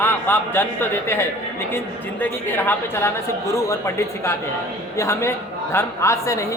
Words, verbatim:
हाँ, आप जन्म तो देते हैं लेकिन ज़िंदगी के राह पे चलाना सिर्फ गुरु और पंडित सिखाते हैं। ये हमें धर्म आज से नहीं